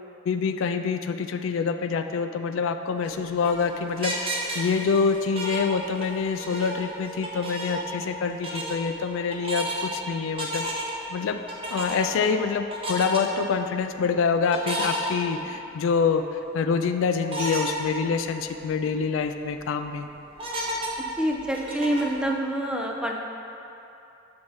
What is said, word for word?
कहीं भी कहीं भी छोटी-छोटी जगह पे जाते हो तो मतलब आपको महसूस हुआ होगा कि मतलब ये जो चीज़ है वो तो मैंने सोलो ट्रिप में थी तो मैंने अच्छे से कर दी थी, तो ये तो मेरे लिए अब कुछ नहीं है मतलब मतलब अ, ऐसे ही मतलब थोड़ा बहुत तो कॉन्फिडेंस बढ़ गया होगा आप आपकी जो रोज़िंदा ज़िंदगी है उसमें, रिलेशनशिप में, डेली लाइफ़ में, काम में। जी, एग्ज़ैक्टली मतलब कॉन